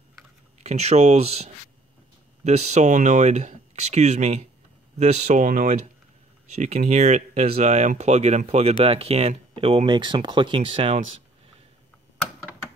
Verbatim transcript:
controls this solenoid, excuse me, this solenoid. So you can hear it as I unplug it and plug it back in. It will make some clicking sounds.